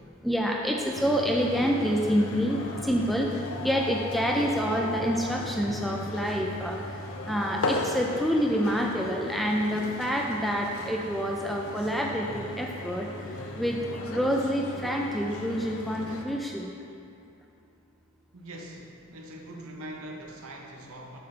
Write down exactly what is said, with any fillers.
Yeah, it's so elegantly simply simple, yet it carries all the instructions of life. Uh, uh, it's uh, truly remarkable, and the fact that it was a collaborative effort with Rosalind Franklin's crucial contribution. Yes, it's a good reminder that science is often